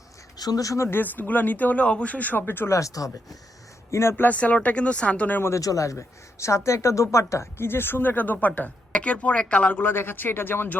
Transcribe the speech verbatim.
সুন্দর সুন্দর ড্রেসগুলো নিতে হলে অবশ্যই শপে চলে আসতে হবে। ইনার প্লাস সালোয়ারটা কিন্তু সান্তনের মধ্যে চলে আসবে, সাথে একটা দোপাট্টা, কি যে সুন্দর একটা দোপাট্টা। একের পর এক কালারগুলো দেখাচ্ছে, এটা যেমন